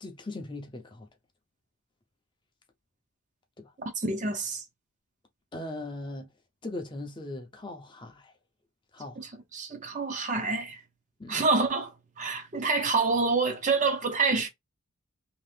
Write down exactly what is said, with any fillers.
就出现频率特别高的，对吧？拉斯维加斯，呃，这个城市靠海，靠城市靠海，嗯、你太考我了，我真的不太熟。